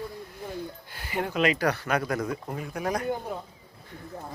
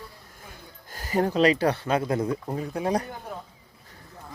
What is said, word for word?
எனக்கு லைட்டாக நாக்கு தள்ளுது, உங்களுக்கு தெரியல.